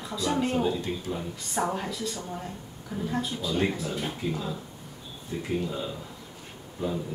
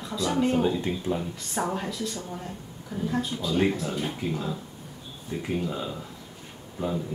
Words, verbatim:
好像没有少还是什么嘞？可能他去检还是怎样？ leaking 呃 leaking 呃 plant